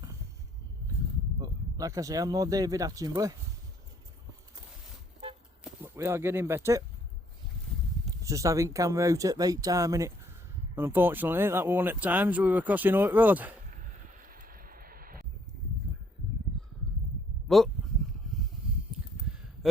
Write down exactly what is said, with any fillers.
But like I say, I'm no David Attenborough, but we are getting better. It's just having camera out at the right time, innit? And unfortunately that one at times we were crossing Oak Road. But